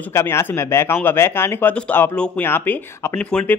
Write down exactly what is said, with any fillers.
चुका है। यहाँ से मैं बैक आऊँगा। बैक आने के बाद दोस्तों आप लोगों को यहाँ पे अपने फोन पे